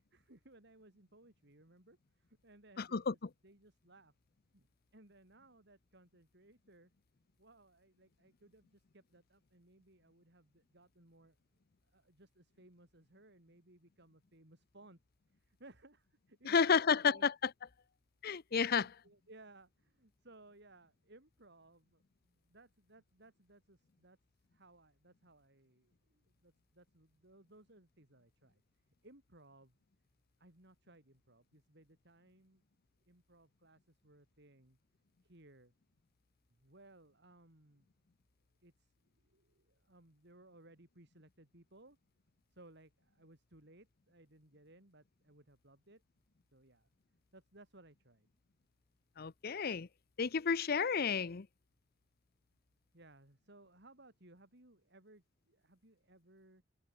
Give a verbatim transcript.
when I was in poetry, remember? And then they just they just laugh. And then now that content creator, wow, I like I could have just kept that up and maybe I would have b- gotten more uh, just as famous as her and maybe become a famous font. You know what I mean? Yeah. Yeah. So yeah, improv. That's that's that's that's a s- that's how I that's how I that's that's those those are the things that I tried. Improv. I've not tried improv because by the time improv classes were a thing here, well, um, it's um there were already pre-selected people, so like I was too late. I didn't get in, but I would have loved it. So yeah, that's that's what I tried. Okay. Thank you for sharing. Yeah. So how about you? Have you ever have you ever